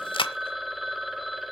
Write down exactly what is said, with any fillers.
(no speech)